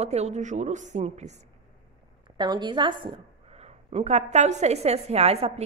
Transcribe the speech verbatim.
conteúdo juros simples. Então, diz assim, ó, um capital de seiscentos reais aplica